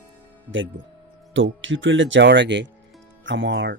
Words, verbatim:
দেখব। তো টিউটোরিয়ালে যাওয়ার আগে আমার